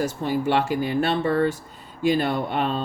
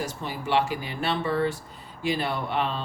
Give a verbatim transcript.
access point blocking their numbers, you know, um,